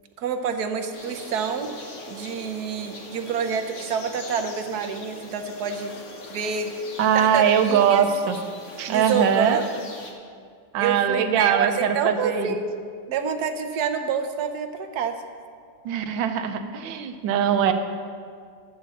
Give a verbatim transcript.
como fazer uma instituição de, de um projeto que salva tartarugas marinhas. Então você pode ver. Ah, eu gosto. Uhum. Ah, eu legal, eu quero fazer isso. Dá vontade de enfiar no bolso e trazer para casa. Não, é.